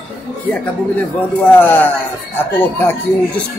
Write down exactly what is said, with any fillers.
que acabou me levando a, a colocar aqui um discurso